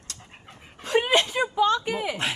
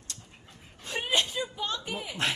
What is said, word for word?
Put it in your pocket.